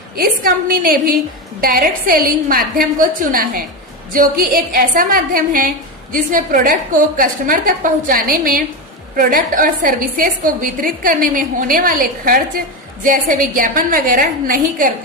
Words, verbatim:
इस कंपनी ने भी डायरेक्ट सेलिंग माध्यम को चुना है, जो कि एक ऐसा माध्यम है जिसमें प्रोडक्ट को कस्टमर तक पहुंचाने में, प्रोडक्ट और सर्विसेज को वितरित करने में होने वाले खर्च जैसे विज्ञापन वगैरह नहीं करते।